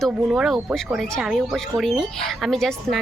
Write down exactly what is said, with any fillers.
তো বুনুয়ারা উপোস করেছে, আমি উপোস করিনি, আমি জাস্ট স্নান